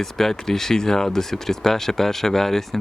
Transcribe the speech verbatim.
тридцять п'ять тридцять шість градусів, тридцять перше вересня.